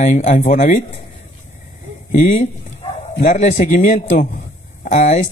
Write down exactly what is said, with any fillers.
a Infonavit y darle seguimiento a este